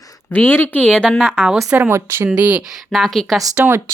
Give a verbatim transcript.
వీరికి ఏదన్నా అవసరం వచ్చింది, నాకు ఈ కష్టం వచ్చి